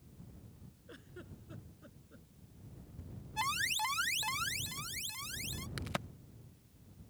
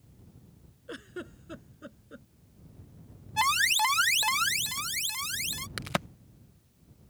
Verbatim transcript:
(no speech)